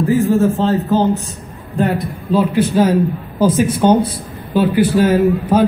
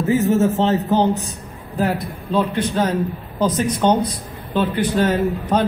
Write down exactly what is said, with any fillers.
These were the five conchs that Lord Krishna and, or six conchs, Lord Krishna and